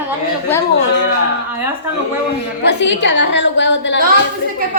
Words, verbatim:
Agarra los huevos. Allá están los huevos. Pues sí, que agarra los huevos de la nevera. No, pues es que